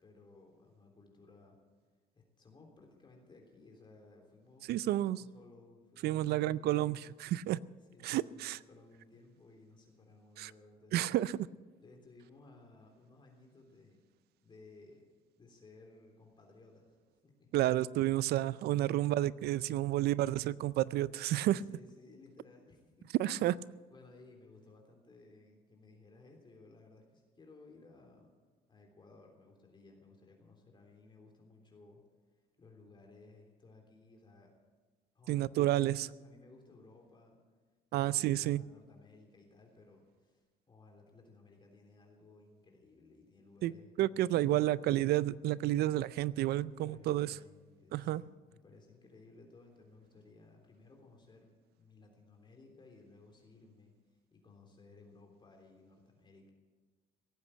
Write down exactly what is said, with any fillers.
pero es una cultura, eh, somos prácticamente de aquí, o sea, fuimos Sí, un somos, solo, fuimos la gran Colombia. sí, fuimos la Gran Colombia un tiempo y nos separamos luego, entonces le estuvimos a unos añitos de, de, de ser compatriotas. Claro, estuvimos a una rumba de, de Simón Bolívar de ser compatriotas. Sí, sí, literal. Bueno, y me gustó bastante que me dijeras esto. Yo la verdad es que sí quiero ir a, a Ecuador, me gustaría, me gustaría conocer. A mí me gustan mucho los lugares estos aquí, o sea, Sí, joda, a mí, a mí, naturales. a mí me gusta Europa, me Ah, sí, gusta sí. Norteamérica y tal, pero joda, Latinoamérica tiene algo increíble y tiene Sí, lugares creo que es la, igual la calidad, la calidad de la gente, igual como todo eso. exactamente, Ajá. exacto. Me parece increíble todo, entonces me gustaría primero conocer mi Latinoamérica y luego sí irme y conocer Europa y Norteamérica.